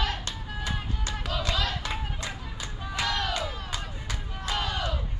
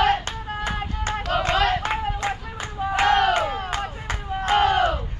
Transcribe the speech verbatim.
Oh!